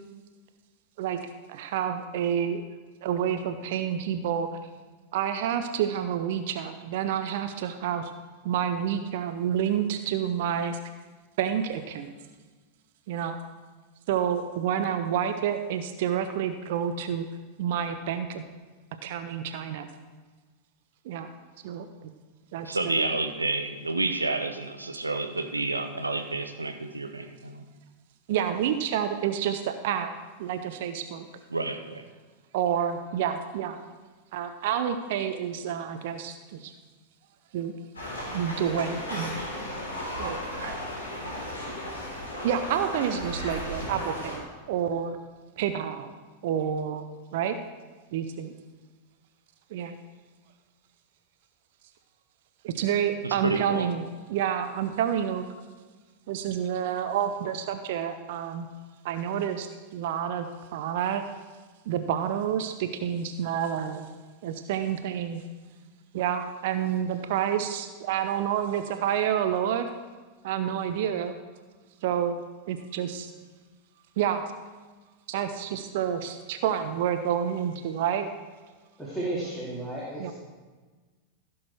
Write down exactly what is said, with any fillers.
like have a a way of paying people, I have to have a WeChat. Then I have to have my WeChat linked to my bank account, you know. So when I wipe it, it's directly go to my bank account in China. Yeah, so that's So the the, Alipay, the WeChat isn't necessarily, but the uh, Alipay is connected to your bank account. yeah, WeChat is just the app like the Facebook. Right. Or yeah, yeah. Uh, Alipay is, uh, I guess, just the, the way. Yeah, Alipay is just like uh, Apple Pay or PayPal or right these things. Yeah, it's very. That's I'm very telling you. cool. Yeah, I'm telling you. This is uh, off the subject. Um, I noticed a lot of product. The bottles became smaller. The same thing. Yeah, and the price, I don't know if it's higher or lower. I have no idea. So it's just, yeah, that's just the trend we're going into, right? The finish thing, right? Yeah. It's